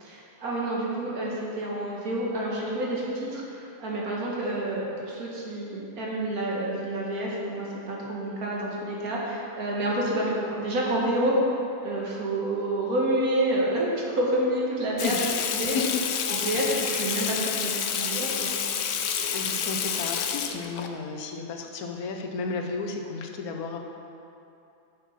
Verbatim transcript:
Ah oui, non, du coup, heu, c'était en V O. Alors j'ai trouvé des sous-titres, heu, mais par exemple, heu, pour ceux qui aiment la la V F, moi c'est pas trop mon cas dans tous les cas, heu, mais en fait c'est pas fait pour moi. Déjà qu'en V O, heu, faut remuer, heu, faut remuer toute la V F pour trouver. En V F, tu sais même pas de quoi ça ça veut dire, quoi. Et c'est un comparatif, mais bon, heu, s'il est pas sorti en V F et que même la V O, c'est compliqué d'avoir